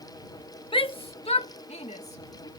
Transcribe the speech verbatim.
Mister Penis.